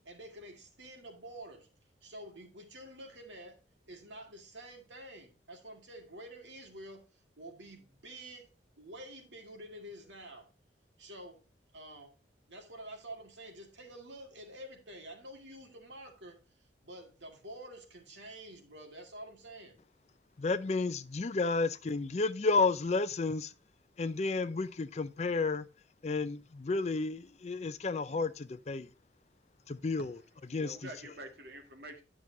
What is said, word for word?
and they can extend the borders. So the, what you're looking at is not the same thing. That's what I'm telling you. Greater Israel will be big, way bigger than it is now. So um, that's what that's all I'm saying. Just take a look at everything. I know you use the marker, but the borders can change, brother. That's all I'm saying. That means you guys can give y'all's lessons, and then we can compare. And really, it's kind of hard to debate, to build against yeah, we each other. Get back to the information.